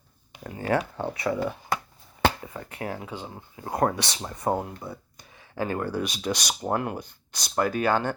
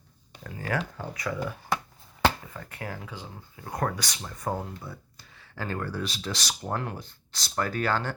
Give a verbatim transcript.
And yeah, I'll try to, if I can, because I'm recording this on my phone, but anyway, there's disc one with Spidey on it.